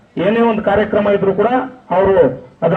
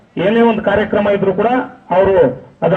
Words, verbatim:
ಏನೇ ಒಂದು ಕಾರ್ಯಕ್ರಮ ಇದ್ರೂ ಕೂಡ ಅವರು